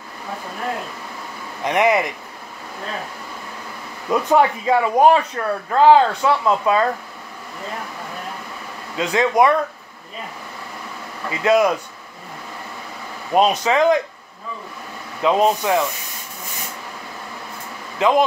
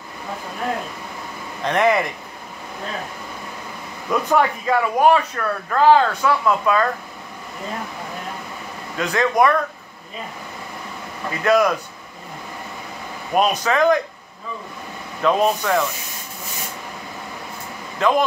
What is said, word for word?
That's an attic. An attic? Yeah. Looks like you got a washer or a dryer or something up there. Yeah, I have. Does it work? Yeah. He does? Yeah. Want to sell it? No. Don't want to sell it? No. Don't want